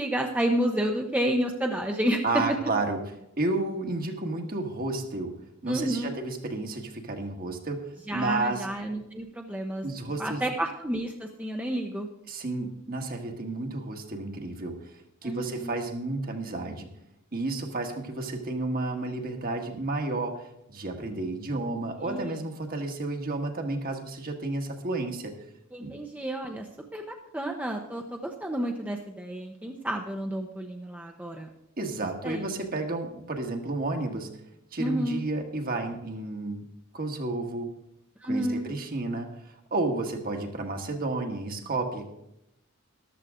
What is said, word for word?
gastar em museu do que em hospedagem. Ah, claro. Eu indico muito hostel. Não sei se já Uhum. teve experiência de ficar em hostel, Já, mas já, eu não tenho problemas. os hostels Até quarto misto, assim, eu nem ligo. sim, na Sérvia tem muito hostel incrível, que você Uhum. faz muita amizade. E isso faz com que você tenha uma uma liberdade maior de aprender idioma, ou até mesmo fortalecer o idioma também, caso você já tenha essa fluência. Entendi. Olha, super bacana. Tô tô gostando muito dessa ideia, hein. Quem sabe eu não dou um pulinho lá agora. Exato. Aí Gostei. você pega um, por exemplo, um ônibus, tira um Uhum. dia e vai em Kosovo, conhecer Uhum. Pristina, ou você pode ir para Macedônia, em Skopje.